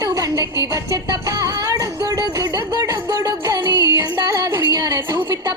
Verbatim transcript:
బండకి వచ్చేత పాడు గుడు గుడు గుడు గుడు గని అందాల దునియానే చూపిత